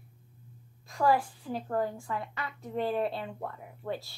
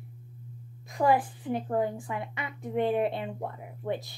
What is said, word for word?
plus Nickelodeon Slime Activator and water, which